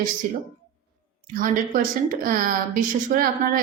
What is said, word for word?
এসেছিল। Hundred percent বিশ্বাস করে আপনারা